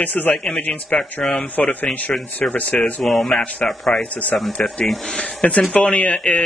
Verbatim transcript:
Places like Imaging Spectrum, Photo Finishing Services will match that price of seven fifty. And Sinfonia is